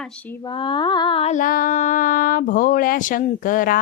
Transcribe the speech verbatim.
Shivala भोळ्या Shankara